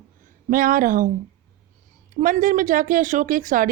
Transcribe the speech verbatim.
मैं आ रहा हूँ। मंदिर में जाके अशोक एक साड़ी